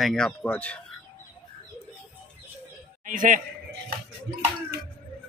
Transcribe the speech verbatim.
आएंगे आपको आज यहीं से।